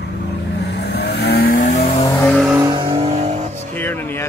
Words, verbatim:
It's Kieran and the